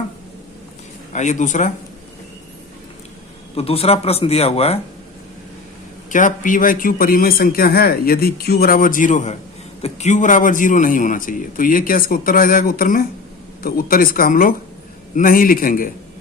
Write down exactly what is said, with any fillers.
आइए दूसरा, तो दूसरा प्रश्न दिया हुआ है, क्या पी बाई क्यू परिमेय संख्या है यदि क्यू बराबर जीरो है? तो क्यू बराबर जीरो नहीं होना चाहिए, तो ये क्या इसका उत्तर आ जाएगा उत्तर में? तो उत्तर इसका हम लोग नहीं लिखेंगे।